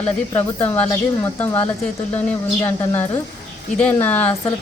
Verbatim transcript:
వాళ్ళది ప్రభుత్వం వాళ్ళది మొత్తం వాళ్ళ చేతుల్లోనే ఉంది అంటున్నారు. ఇదే నా అసలు